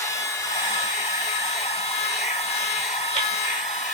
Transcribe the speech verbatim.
(no speech)